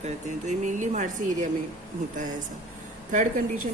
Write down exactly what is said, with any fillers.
कहते हैं, तो ये मेनली महारसी एरिया में होता है ऐसा। Third condition